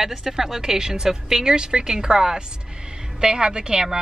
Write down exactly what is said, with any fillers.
at this different location, so fingers freaking crossed they have the camera.